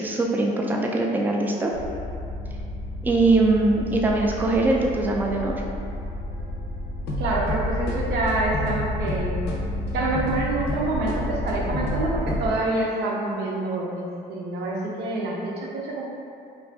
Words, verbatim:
es súper importante que lo tengas listo. Y, y también escoger el de tus damas de honor. Claro, pero pues eso ya es algo que, que a lo mejor en otro momento te estaré comentando porque todavía estamos viendo, este, ahora sí que la fecha, fecha